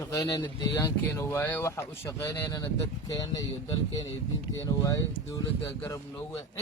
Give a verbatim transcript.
shaqeynayna deegaankeena waaye waxa uu shaqeynayna dadkeena iyo dalkeena iyo diinteena waaye dawladda garab noogu